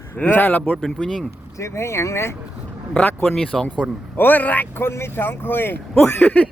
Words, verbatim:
ใช่รับบทเป็นผู้หญิงชื่อเพลงอย่างนะรักควรมีสองคนโอ้รักคนมีสองคน